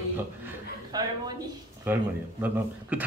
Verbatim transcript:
할머니. 그 할머니요. 나 나 그